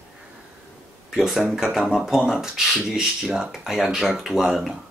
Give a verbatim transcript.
Piosenka ta ma ponad trzydzieści lat, a jakże aktualna.